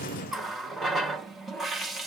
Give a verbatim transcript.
(no speech)